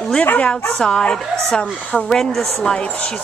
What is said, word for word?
lived outside some horrendous life. She's